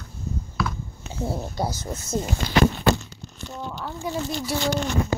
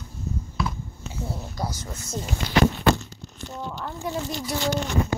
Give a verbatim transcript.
Okay, guys, we'll see. So I'm gonna be doing